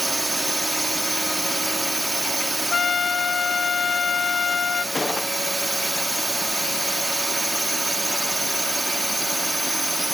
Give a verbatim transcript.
(no speech)